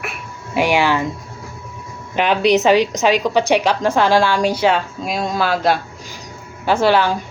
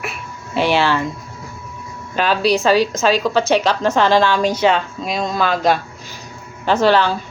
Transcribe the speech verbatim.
Ayan. Grabe, sabi, sabi ko pa check up na sana namin siya ngayong umaga. Kaso lang,